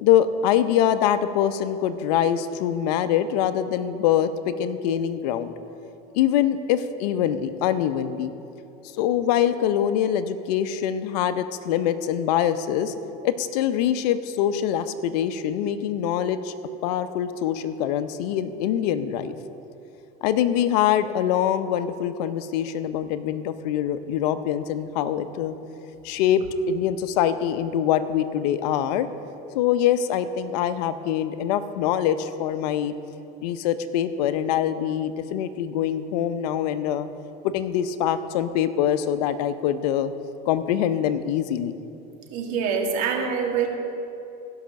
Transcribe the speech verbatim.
The idea that a person could rise through merit rather than birth began gaining ground, even if evenly, unevenly. So, while colonial education had its limits and biases, it still reshaped social aspiration, making knowledge a powerful social currency in Indian life. I think we had a long, wonderful conversation about advent of Euro- Europeans and how it uh, shaped Indian society into what we today are. So yes, I think I have gained enough knowledge for my research paper, and I'll be definitely going home now and uh, putting these facts on paper so that I could uh, comprehend them easily. Yes, and I will